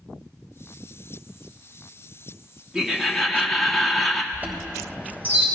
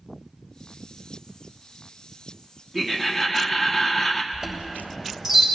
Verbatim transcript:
(no speech)